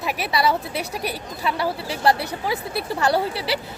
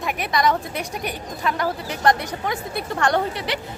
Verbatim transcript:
থাকে তারা হচ্ছে দেশটাকে একটু ঠান্ডা হতে দেখ বা দেশের পরিস্থিতি একটু ভালো হইতে দেখ,